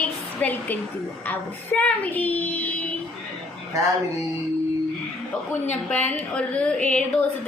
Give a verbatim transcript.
welcome to our family family അപ്പോൾ കുഞ്ഞപ്പൻ ഒരു ഏഴ് ദിവസത്തെ